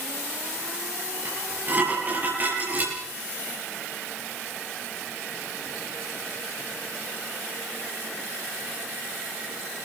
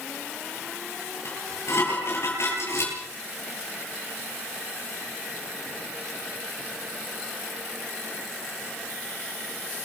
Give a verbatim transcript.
(no speech)